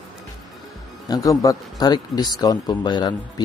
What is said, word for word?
Yang keempat, tarik diskon pembayaran